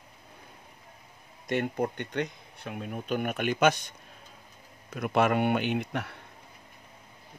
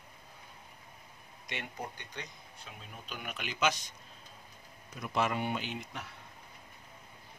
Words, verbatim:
ten forty-three, isang minuto na kalipas, pero parang mainit na.